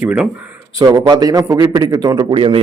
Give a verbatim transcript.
விடும். ஸோ அப்போ பார்த்தீங்கன்னா புகைப்பிடிக்க தோன்றக்கூடிய அந்த